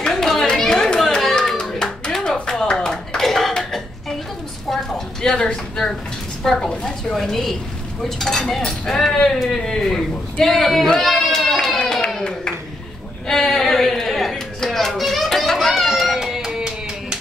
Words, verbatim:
Good one, good one. Beautiful. Hey, look at them sparkle. Yeah, they're, they're sparkling. That's really neat. Where'd you find them? Hey! Yay! Yay! Hey! Good job.